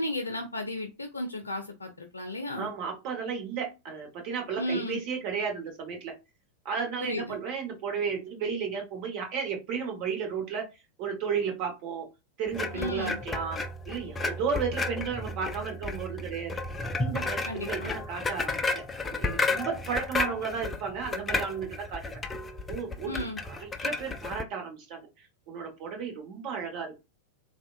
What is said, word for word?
நீங்க இதெல்லாம் பதிவிட்டு கொஞ்சம் காசு பார்த்துருக்கலாம் இல்லையா? ஆமா. அப்ப அதெல்லாம் இல்ல. அத பார்த்தீங்கன்னா, அப்பலாம் ம். கைபேசியே கிடையாது அந்த சமயத்துல. அதனால என்ன புரியுது. பண்ணுவேன், இந்த புடவைய எடுத்துட்டு வெளியில எங்கேயாவது போம்போது, யா எப்படியும் நம்ம வழியில ரோட்ல ஒரு தோழிகள பார்ப்போம். தெரிஞ்ச பெண்களா ம். இருக்கலாம். இல்ல ஏதோ ஒரு விதத்துல பெண்கள நம்ம பார்க்காம இருக்க போறது கிடையாது. இந்த மாரி துணிகளுக்கு கண்டிப்பா. நான் காட்ட ஆரம்பிச்சேன். எனக்கு ரொம்ப பழக்கமானவங்களா தான் இருப்பாங்க. அந்த மாரி ஆளுங்ககிட்ட தான் காட்டுவேன். ஓ! போட்டு ம். நெறைய பேர் பாராட்ட ஆரம்பிச்சுட்டாங்க. உன்னோட புடவை ரொம்ப அழகா இருக்கு.